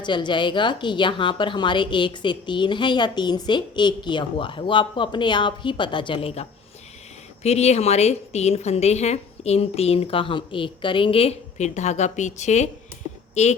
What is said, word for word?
चल जाएगा कि यहाँ पर हमारे एक से तीन है या तीन से एक किया हुआ है, वो आपको अपने आप ही पता चलेगा। फिर ये हमारे तीन फंदे हैं, इन तीन का हम एक करेंगे, फिर धागा पीछे, एक